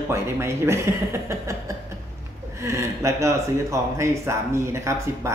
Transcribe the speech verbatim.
ปล่อยได้ไหมใช่ไหมแล้วก็ซื้อทองให้สามีนะครับสิบบาท